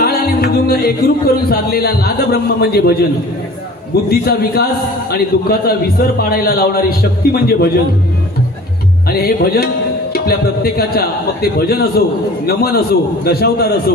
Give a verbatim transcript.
टाळ आणि मृदुंग एकरूप करून साधलेला नाद ब्रह्म म्हणजे भजन. बुद्धीचा विकास आणि दुःखाचा विसर पाडायला लावणारी शक्ती म्हणजे भजन. आणि हे भजन आपल्या प्रत्येकाच्या, मग ते भजन असो, नमन असो, दशावतार असो,